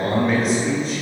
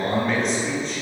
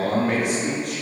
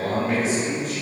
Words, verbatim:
On made a speech